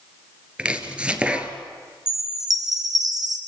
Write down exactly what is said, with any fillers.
(no speech)